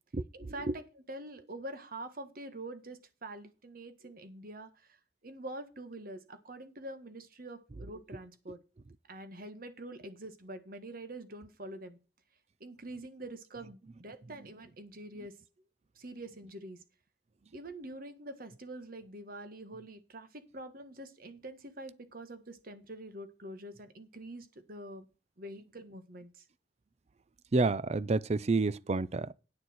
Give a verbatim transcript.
In fact, I can tell over half of the road just fatalities in India involve two wheelers, according to the Ministry of Road Transport. And helmet rule exists, but many riders don't follow them, increasing the risk of death and even injurious, serious injuries. Even during the festivals like Diwali, Holi, traffic problems just intensified because of this temporary road closures and increased the vehicle movements. Yeah, uh, that's a serious point. Uh,